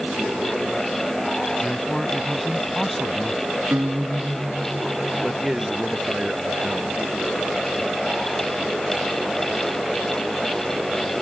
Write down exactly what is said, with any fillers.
Therefore, it is impossible. What is the modifier of hell?